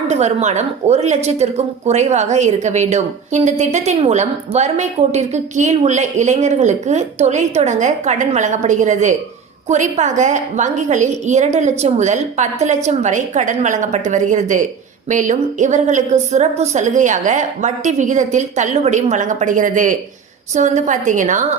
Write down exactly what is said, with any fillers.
ஆண்டு வருமானம் ஒரு லட்சத்திற்கும் குறைவாக இருக்க வேண்டும். இந்த திட்டத்தின் மூலம் வறுமை கோட்டிற்கு கீழ் உள்ள இளைஞர்களுக்கு தொழில் தொடங்க கடன் வழங்கப்படுகிறது. குறிப்பாக வங்கிகளில் இரண்டு லட்சம் முதல் பத்து லட்சம் வரை கடன் வழங்கப்பட்டு வருகிறது. மேலும் இவர்களுக்கு சிறப்பு சலுகையாக வட்டி விகிதத்தில் தள்ளுபடியும் வழங்கப்படுகிறது. ஸோ வந்து பார்த்தீங்கன்னா